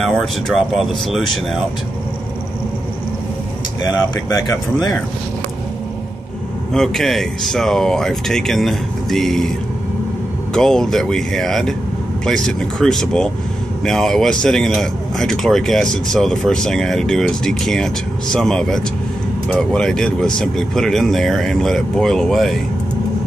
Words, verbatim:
Hour to drop all the solution out, and I'll pick back up from there. Okay, so I've taken the gold that we had, placed it in a crucible. Now it was sitting in a hydrochloric acid, so the first thing I had to do is decant some of it, but what I did was simply put it in there and let it boil away.